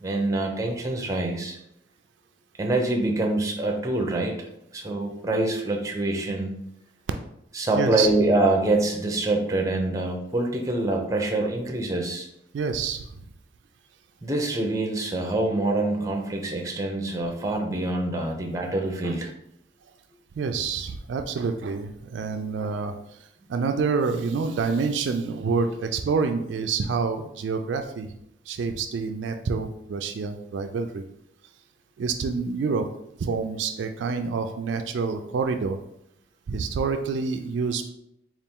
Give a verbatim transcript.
When uh, tensions rise, energy becomes a tool, right? So price fluctuation, supply Yes, uh, gets disrupted, and uh, political uh, pressure increases. yes, This reveals uh, how modern conflicts extends uh, far beyond uh, the battlefield. yes, absolutely. And uh, another, you know, dimension worth exploring is how geography shapes the NATO-Russia rivalry. Eastern Europe forms a kind of natural corridor, historically used